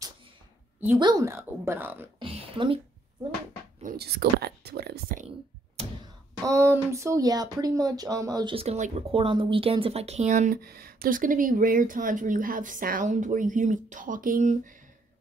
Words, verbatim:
you will know. But um, let me let me let me just go back to what I was saying. Um, so yeah, pretty much um, I was just gonna like record on the weekends if I can. There's gonna be rare times where you have sound, where you hear me talking.